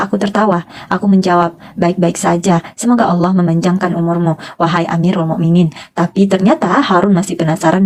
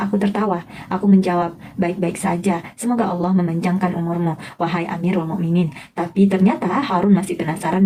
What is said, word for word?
Aku tertawa. Aku menjawab, baik-baik saja. Semoga Allah memanjangkan umurmu, wahai Amirul Mukminin. Tapi ternyata Harun masih penasaran